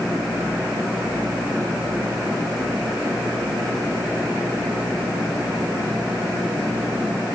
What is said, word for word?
(no speech)